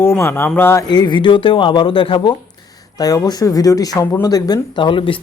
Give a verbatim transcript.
প্রমাণ আমরা এই ভিডিওতেও আবারও দেখাবো, তাই অবশ্যই ভিডিওটি সম্পূর্ণ দেখবেন, তাহলে